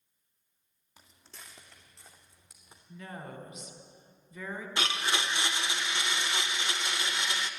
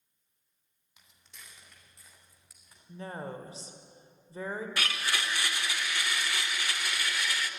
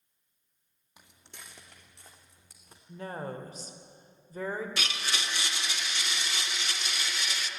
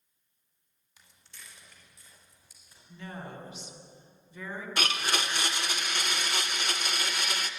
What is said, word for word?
Nose. Very